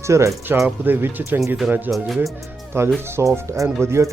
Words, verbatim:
mixture ਹੈ ਚਾਂਪ ਦੇ ਵਿੱਚ ਚੰਗੀ ਤਰ੍ਹਾਂ ਚੱਲ ਜਾਵੇ ਤਾਂ ਜੋ ਸੌਫਟ ਐਂਡ ਵਧੀਆ